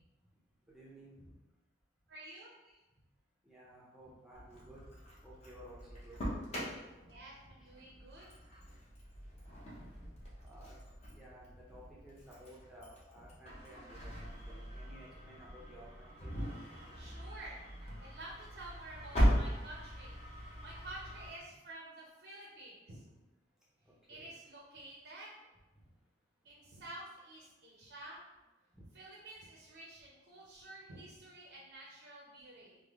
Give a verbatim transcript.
Good evening. Are you? Yeah, hope I'm good. Hope you are also good. Yes, I'm doing good. Uh, yeah, the topic is about uh, our country and education. Can you explain about your country? Sure. I'd love to tell more about my country. My country is from the Philippines. It Okay. is located in Southeast Asia. Philippines is rich in culture, history, and natural beauty.